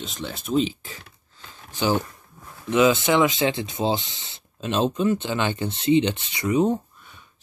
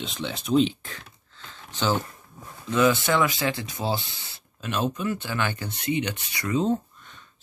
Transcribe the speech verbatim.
this last week. So the seller said it was unopened, and I can see that's true.